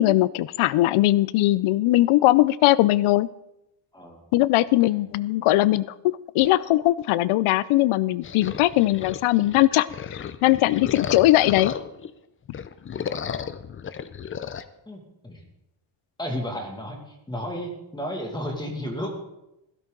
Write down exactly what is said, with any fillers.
Người mà, kiểu, phản lại mình thì những mình cũng có một cái phe của mình rồi. Ờ. Thì lúc đấy thì mình, gọi là, mình không ý là không không phải là đấu đá, thế nhưng mà mình tìm cách thì mình làm sao mình ngăn chặn ngăn chặn cái sự trỗi dậy đấy. Ừm. Ây, bà nói nói nói vậy thôi chứ nhiều lúc